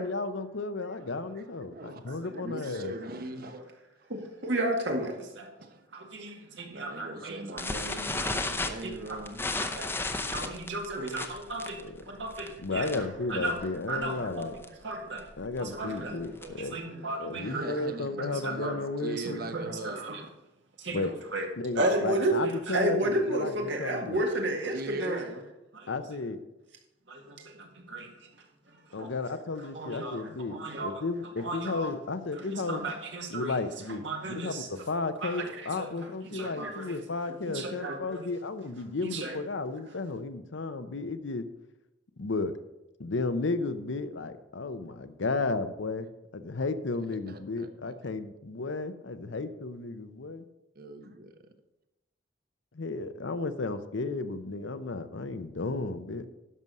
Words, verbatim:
Y'all go club and I got on this hoe. I hung up on her ass. Who y'all talking about? How can you take me out that way? He jokes every time. What about it? What about it? But I got a food out there. I know. It's part of that. I got a food out there. It's like modeling her. Take it away. Hey, boy, this motherfucking app worse than Instagram. I see. Oh God, I told you this shit. I said, dude, if this, if this hoe, I said, this hoe, you like, this hoe was a five K, I was gonna see like, she was five K, I wouldn't be giving the fuck out, look at that hoe anytime, bitch, it just, but them niggas, bitch, like, oh my God, boy, I just hate them niggas, bitch, I can't, boy, I just hate them niggas, boy. Hell, I wouldn't say I'm scared, but nigga, I'm not, I ain't dumb, bitch.